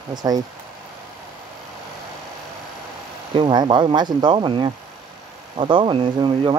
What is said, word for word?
Phải xây chứ không phải bỏ máy sinh tố mình nha, bỏ tố mình vô máy